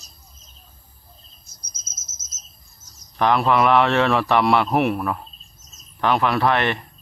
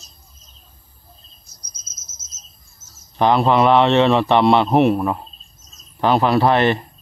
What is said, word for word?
ทางฝั่งลาวเยินว่าตำหมักหุ่งเนาะทางฝั่งไทย